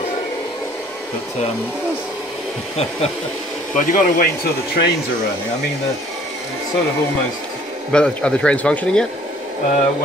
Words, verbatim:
But um, but you got to wait until the trains are running. I mean, the it's sort of almost. But are the trains functioning yet? Uh,